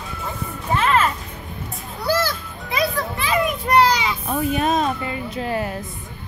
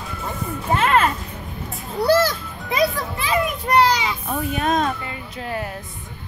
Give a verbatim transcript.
What's that? Look, there's a fairy dress. Oh yeah, fairy dress.